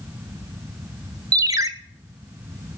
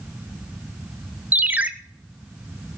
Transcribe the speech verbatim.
(no speech)